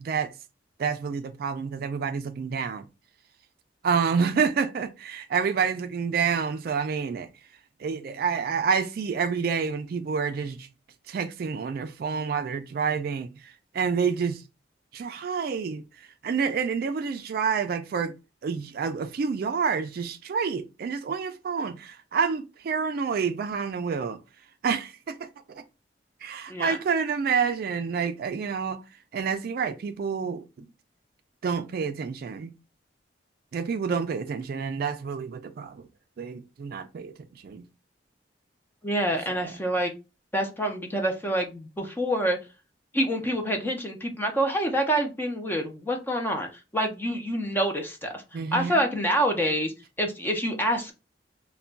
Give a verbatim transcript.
That's that's really the problem because everybody's looking down. Um, everybody's looking down. So I mean, it, I I I see every day when people are just texting on their phone while they're driving, and they just drive, and then and, and they will just drive like for a, a, a few yards just straight and just on your phone. I'm paranoid behind the wheel. I Yeah. couldn't imagine, like, uh, you know, and that's you're right. People don't pay attention. And people don't pay attention, and that's really what the problem is. They do not pay attention. Yeah, and I So, feel like that's probably because I feel like before people when people pay attention, people might go, "Hey, that guy's being weird. What's going on?" Like you you notice stuff. I feel hmm like nowadays, if if you ask